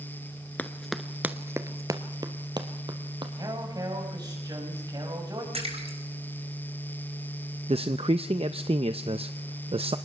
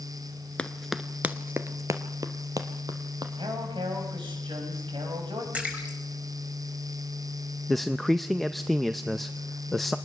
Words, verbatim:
Carol, Carol, Christians, Carol, joy. This increasing abstemiousness, the